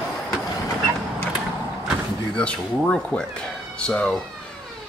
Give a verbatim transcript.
I can do this real quick. So